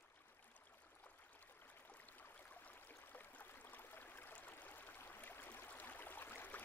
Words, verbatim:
(no speech)